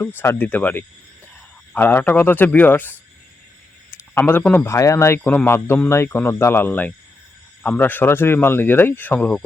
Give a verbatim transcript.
ছাড় দিতে পারি। আর আরেকটা কথা হচ্ছে ভিউয়ার্স, আমাদের কোনো ভায়া নাই, কোনো মাধ্যম নাই, কোনো দালাল নাই, আমরা সরাসরি মাল নিজেরাই সংগ্রহ করি।